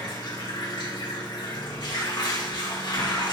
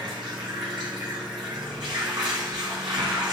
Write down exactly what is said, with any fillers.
(no speech)